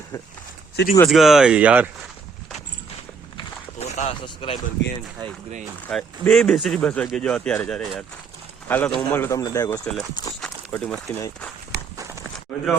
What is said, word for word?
sitting बस गई यार તોતા સબસ્ક્રાઇબર ગેન હાઈ ગ્રેન બે બે સિટી બસ ગઈ જો અત્યારે જ્યારે યાર હાલો તો હું મળું તમને ડાયરેક્ટ હોસ્ટેલે ખોટી મસ્તી નહીં મિત્રો